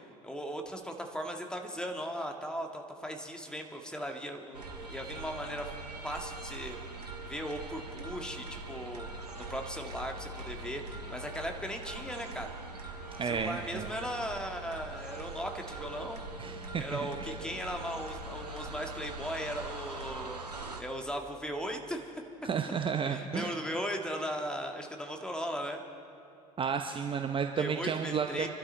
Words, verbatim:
outras plataformas iam estar avisando, ó, oh, tal, tal, tal, faz isso, vem, sei lá, ia, ia vir uma maneira fácil de você ver, ou por push, tipo, no próprio celular, pra você poder ver, mas naquela época nem tinha, né, cara? O celular é, mesmo era, era o Nokia de violão, era o, quem era os, os mais playboy era o, eu usava o V oito, lembra do V oito? Era da, acho que é da Motorola, né? Ah, sim, mano, mas também tinha uns lá